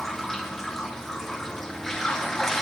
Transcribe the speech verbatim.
(no speech)